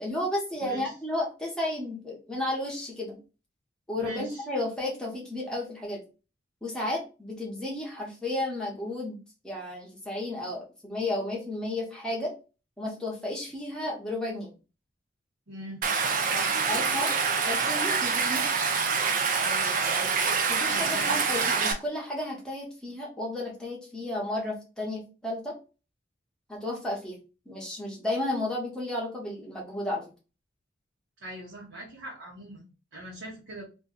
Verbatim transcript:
اللي هو بس يعني عارف اللي هو تسعي من على الوش كده، وربنا ماشي. سبحانه يوفقك توفيق كبير قوي في الحاجات دي. وساعات بتبذلي حرفيا مجهود يعني تسعين او في المية او مية في المية في حاجه وما تتوفقيش فيها بربع جنيه. مم. ساعتها هتكوني مش كل حاجه هجتهد فيها وافضل اجتهد فيها مره في التانية في التالتة هتوفق فيها. مش مش دايما الموضوع بيكون ليه علاقه بالمجهود على فكره. ايوه صح، معاكي حق. عموما انا شايفه كده.